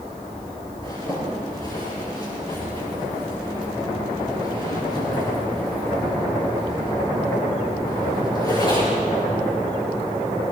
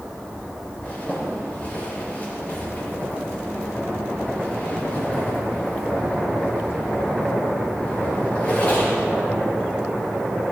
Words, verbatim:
(no speech)